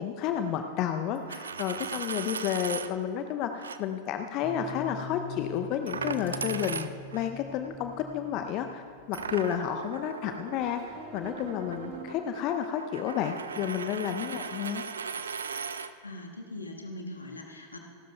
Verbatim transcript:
Cũng khá là mệt đầu á, rồi cái xong rồi đi về và mình nói chung là mình cảm thấy là khá là khó chịu với những cái lời phê bình mang cái tính công kích giống vậy á. Mặc dù là họ không có nói thẳng ra, mà nói chung là mình khá là khá là khó chịu á bạn. Giờ mình nên làm thế nào ha? À, thế thì, à, cho mình hỏi là, à